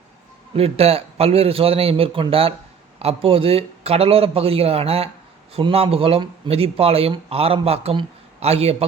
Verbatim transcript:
உள்ளிட்ட பல்வேறு சோதனையை மேற்கொண்டார். அப்போது கடலோர பகுதிகளான சுண்ணாம்புகுளம், மெதிப்பாளையம், ஆரம்பாக்கம் ஆகிய